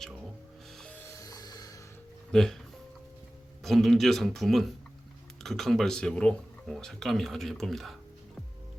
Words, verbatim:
있죠. 네, 본등지의 상품은 극항 발색으로 색감이 아주 예쁩니다.